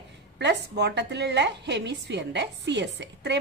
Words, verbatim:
Plus ബോട്ടത്തിലുള്ള ഹെമിസ്ഫിയറിന്റെ C S A.